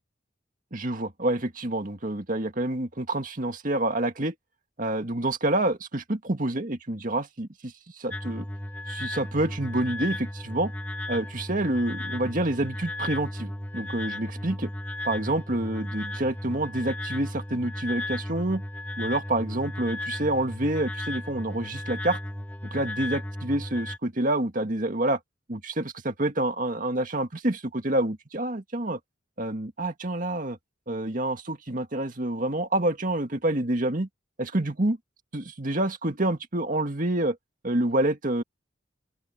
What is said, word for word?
Je vois. Ouais, effectivement, donc heu, tu il y a quand même une contrainte financière, à la clé. Heu, donc dans ce cas-là, ce que je peux te proposer et tu me diras si si si ça te si ça peut être une bonne idée effectivement, heu, tu sais le on va dire les habitudes préventives. Donc heu, je m'explique, par exemple, heu, de directement désactiver certaines notifications ou alors par exemple, heu, tu sais enlever, heu, tu sais des fois on enregistre la carte, donc là désactiver ce ce côté-là où tu as des a voilà, où tu sais parce que ça peut être un un un achat impulsif ce côté-là où tu dis: «Ah tiens, hem, ah tiens là, heu heu, il y a un seau qui m'intéresse, heu, vraiment. Ah bah tiens, le PayPal est déjà mis». Est-ce que du coup, ce ce déjà ce côté un petit peu enlever, heu heu, le wallet,